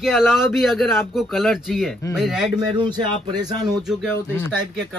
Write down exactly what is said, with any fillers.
के अलावा भी अगर आपको कलर चाहिए, भाई रेड मैरून से आप परेशान हो चुके हो तो इस टाइप के